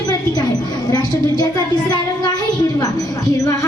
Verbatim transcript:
प्रतीक आहे. राष्ट्रध्वजाचा तिसरा रंग आहे हिरवा. हिरवा